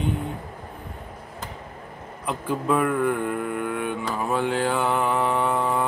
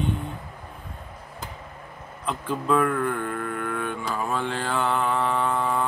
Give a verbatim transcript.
Akbar नावलिया।